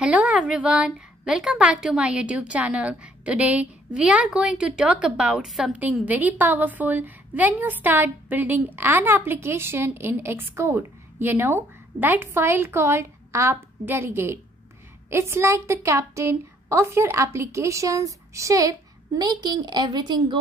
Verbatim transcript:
Hello everyone, welcome back to my YouTube channel. Today we are going to talk about something very powerful when you start building an application in Xcode. You know, that file called app delegate. It's like the captain of your application's ship, making everything go